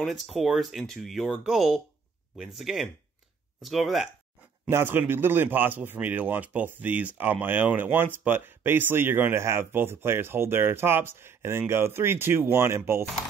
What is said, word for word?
its cores into your goal wins the game. Let's go over that. Now, it's going to be literally impossible for me to launch both of these on my own at once, but basically you're going to have both the players hold their tops and then go three, two, one, and both